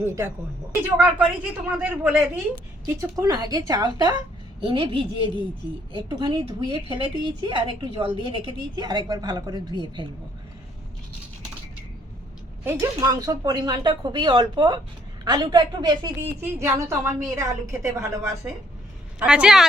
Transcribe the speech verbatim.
এটা করবো। জোগাড় করেছি তোমাদের বলে দিই, কিছুক্ষণ আগে চালটা এনে ভিজিয়ে দিয়েছি, একটুখানি ধুয়ে ফেলে দিয়েছি আর একটু জল দিয়ে রেখে দিয়েছি, আর একবার ভালো করে ধুয়ে ফেলবো। এই যে মাংস পরিমাণটা খুবই অল্প, আলুটা একটু বেশি দিয়েছি, জানো তো আমার মেয়েরা আলু খেতে ভালোবাসে। আচ্ছা